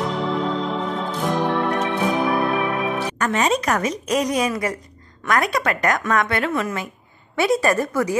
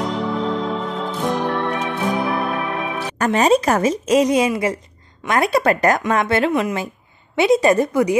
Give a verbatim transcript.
அமெரிக்காவில் ஏலியன்கள். மறைக்கப்பட்ட மாபெரும் உண்மை. வெடித்தது புதிய